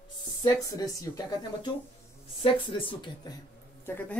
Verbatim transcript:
sex ratio, क्या कहते हैं बच्चों, सेक्स रेशियो कहते हैं, क्या कहते हैं